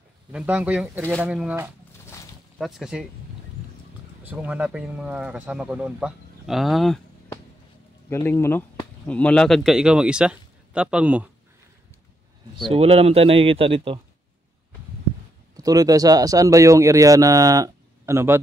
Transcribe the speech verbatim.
Pinuntahan ko yung area namin mga tats kasi gusto kong hanapin yung mga kasama ko noon pa. Ah, galing mo no? Malakad ka ikaw mag-isa? Tapang mo. So wala naman tayo nakikita dito. Patuloy tayo sa saan ba yung area na ano ba?